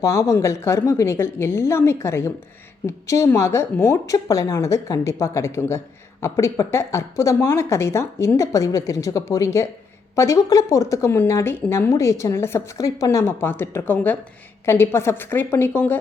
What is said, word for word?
பாவங்கள், கர்ம வினைகள் எல்லாமே கரையும். நிச்சயமாக மோட்ச பலனானது கண்டிப்பாக கிடைக்குங்க. அப்படிப்பட்ட அற்புதமான கதை தான் இந்த பதிவில் தெரிஞ்சுக்க போகிறீங்க. பதிவுக்குள்ளே போகிறதுக்கு முன்னாடி நம்முடைய சேனலை சப்ஸ்கிரைப் பண்ணாமல் பார்த்துட்ருக்கவங்க கண்டிப்பாக சப்ஸ்கிரைப் பண்ணிக்கோங்க.